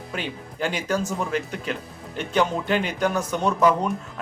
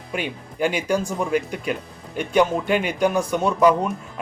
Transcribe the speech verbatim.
प्रेम या नेत्यांसमोर व्यक्त केलं. इतक्या मोठ्या नेत्यांना समोर पाहून